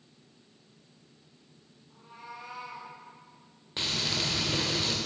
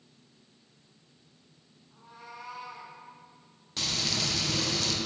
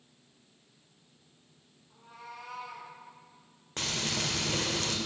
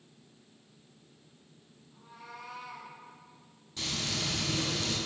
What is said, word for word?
(no speech)